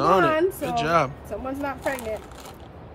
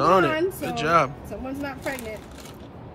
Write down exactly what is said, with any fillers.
On it. So good job. Someone's not pregnant.